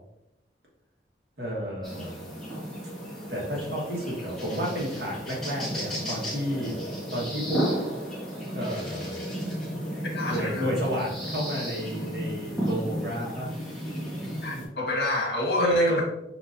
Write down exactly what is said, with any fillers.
เออแต่ถ้าชอบที่สุดเนี่ยผมว่าเป็นฉากแรกๆเนี่ยตอนที่ตอนที่ปุ๊บเออเป็นฉากโดยสว่างเข้ามาในในโอเปร่าโอเปร่าโอ้ย